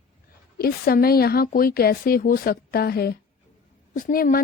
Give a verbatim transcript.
इस समय यहाँ कोई कैसे हो सकता है? उसने मन